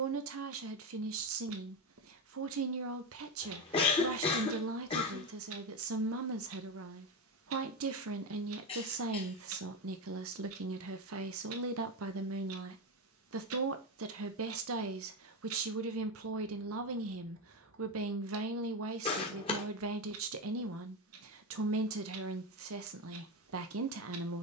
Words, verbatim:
Before Natasha had finished singing, fourteen-year-old Petya rushed in delightedly to say that some mummers had arrived. Quite different and yet the same, thought Nicholas, looking at her face all lit up by the moonlight. The thought that her best days, which she would have employed in loving him, were being vainly wasted with no advantage to anyone, tormented her incessantly. Back into animal